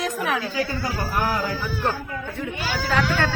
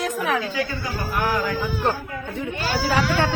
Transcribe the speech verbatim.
చేస్తున్నాడు.